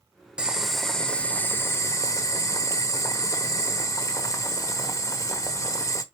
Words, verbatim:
(no speech)